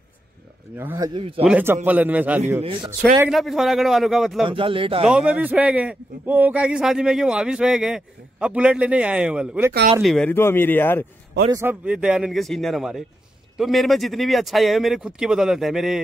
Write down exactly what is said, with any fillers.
यहाँ बोले चप्पल में सालियों स्वैग ना पिथौरागढ़ वालों का मतलब गाँव में भी स्वैग है, वो ओका की शादी में वहाँ भी स्वैग है। अब बुलेट लेने आए हैं बोले कार ली वेरी तो अमीर है यार। और ये सब दयानंद के सीनियर हमारे, तो मेरे में जितनी भी अच्छाई है मेरे खुद की बदौलत है। मेरे